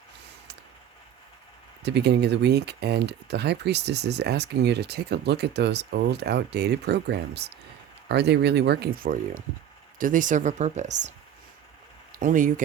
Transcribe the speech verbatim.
the beginning of the week, and the High Priestess is asking you to take a look at those old, outdated programs. Are they really working for you? Do they serve a purpose? Only you can